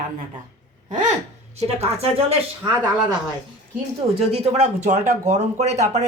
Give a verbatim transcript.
রান্নাটা, হ্যাঁ, সেটা কাঁচা জলের স্বাদ আলাদা হয়। কিন্তু যদি তোমরা জলটা গরম করে তারপরে